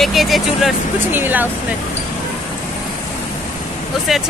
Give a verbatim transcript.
के जे ज्वेलर्स कुछ नहीं मिला उसमें, उससे अच्छा